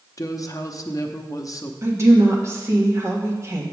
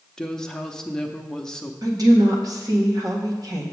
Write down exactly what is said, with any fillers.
Joe's house never was so I do not see how we came